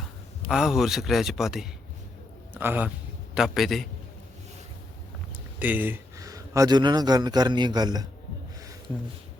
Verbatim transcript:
ਆਹ ਹੋਰ ਸਕਰੈਚ ਪਾ ਦੇ ਆਹ ਟਾਪੇ 'ਤੇ। ਅਤੇ ਅੱਜ ਉਹਨਾਂ ਨਾਲ ਗੱਲ ਕਰਨੀ ਹੈ ਗੱਲ